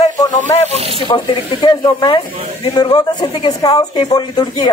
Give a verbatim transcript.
υπονομεύουν τις υποστηρικτικές δομές, δημιουργώντας συνθήκες χάους και υπολειτουργία.